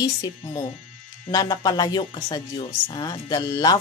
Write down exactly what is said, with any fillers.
isip mo na napalayo ka sa Diyos, ha? The love